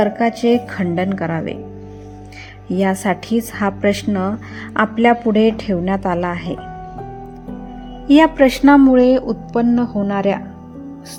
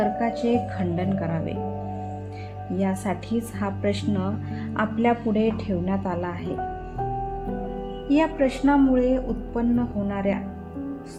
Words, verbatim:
तर्काचे खंडन करावे. यासाठीच हा प्रश्न आपल्या पुढे ठेवण्यात आला आहे. या प्रश्नामुळे उत्पन्न होणाऱ्या